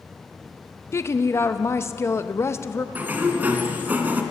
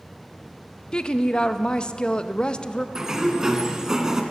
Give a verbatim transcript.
She can eat out of my skillet the rest of her...